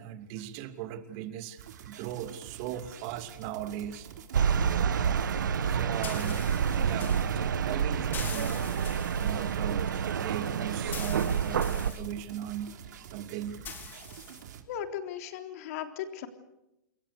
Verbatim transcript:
uh, digital product business grow so fast nowadays. So, um, yeah, I mean, uh, uh, they use uh, automation on something. The automation have the